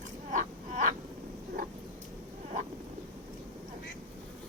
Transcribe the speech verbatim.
(no speech)